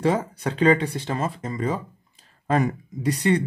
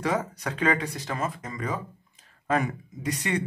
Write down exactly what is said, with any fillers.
the circulatory system of embryo, and this is